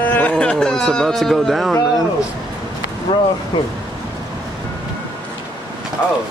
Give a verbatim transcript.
Oh, it's about to go down, man. Bro. Oh.